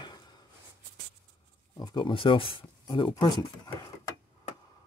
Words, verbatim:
I've got myself a little present.